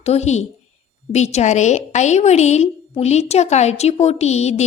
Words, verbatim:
तोही. बिचारे आई वडील मुलीच्या काळजीपोटी